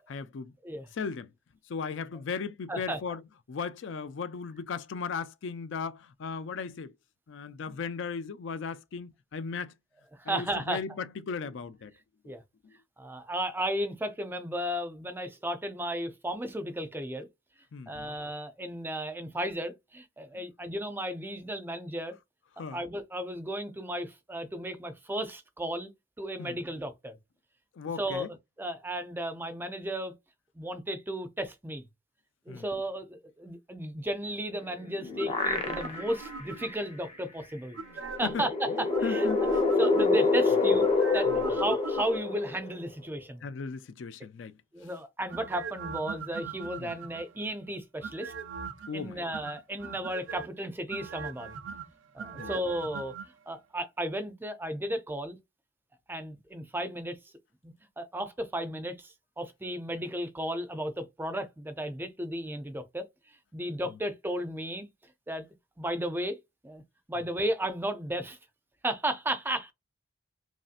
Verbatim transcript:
I have to Yeah. sell them. So I have to very prepared for what uh, what will be customer asking, the uh, what I say, uh, the vendor is was asking. I match. I used to very particular about that. Yeah. Uh, I, I, in fact, remember when I started my pharmaceutical career Hmm. uh, in uh, in Pfizer. Uh, uh, you know, my regional manager. uh, I Huh. was I was going to my uh, to make my first call to a Hmm. medical doctor. Okay. So, uh, and uh, my manager wanted to test me. Hmm. So, uh, generally, the managers take me to the most difficult doctor possible. So that they test you that how how you will handle the situation. Handle the situation right. So, and what happened was uh, he was Hmm. an uh, E N T specialist Oh in my god. uh, in our capital city, Islamabad. Uh, Oh. so uh, I, I went, uh, I did a call, and in five minutes, uh, after five minutes of the medical call about the product that I did to the E N T doctor, the Hmm. doctor told me that, by the way, uh, by Hmm. the way, I'm not deaf.